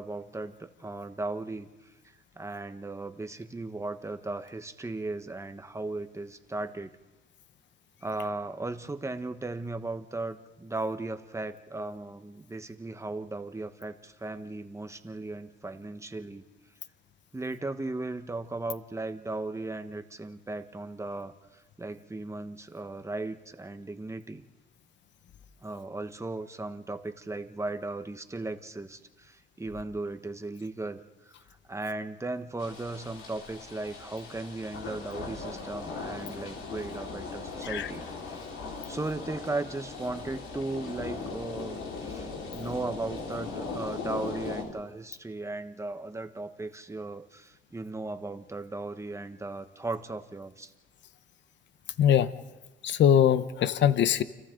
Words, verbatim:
about the d- uh, dowry, and uh, basically what uh, the history is and how it is started. Uh, also, can you tell me about the dowry effect, um, basically how dowry affects family emotionally and financially? Later, we will talk about like dowry and its impact on the like women's uh, rights and dignity. Uh, also, some topics like why dowry still exists, even though it is illegal. And then further, some topics like how can we end the dowry system and like build a better society. So, Ritik, I just wanted to like uh, know about the uh, dowry and the history and the other topics you you know about the dowry and the thoughts of yours. Yeah. So it's not this.